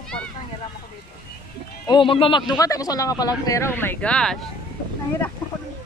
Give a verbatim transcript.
Kwarta, hiram ako dito. Oh, magmamakdo ka tapos wala ka palang pera. Oh my gosh. Nahirap ako dito.